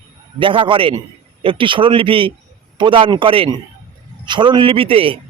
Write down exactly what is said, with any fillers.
দেখা করেন, একটি স্মরণলিপি প্রদান করেন। স্মরণলিপিতে